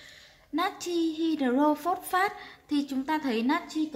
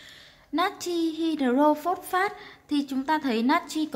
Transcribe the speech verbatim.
Natri hydro phosphate thì chúng ta thấy natri